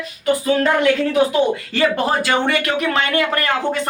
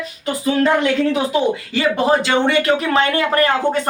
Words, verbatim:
तो सुंदर लेखनी दोस्तों ये बहुत जरूरी है, क्योंकि मैंने अपने आंखों के